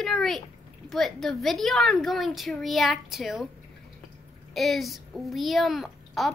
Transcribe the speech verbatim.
But the video I'm going to react to is Liam